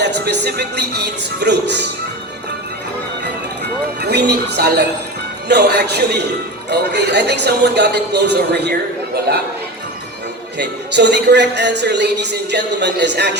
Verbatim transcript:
that specifically eats fruits. We need salad. No, actually. Okay, I think someone got it close over here. Wala. Okay, so the correct answer, ladies and gentlemen, is actually